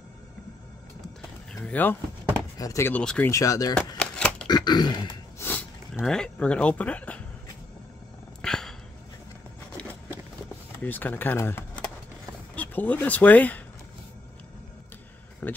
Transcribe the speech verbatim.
There we go. Had to take a little screenshot there. Alright, we're gonna open it. You're just gonna kinda just pull it this way.